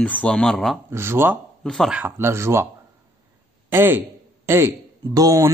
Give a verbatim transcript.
une fois مرة joie الفرحة لا joie. et et donner